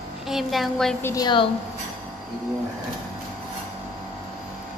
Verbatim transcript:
Em đang quay video. Video hả?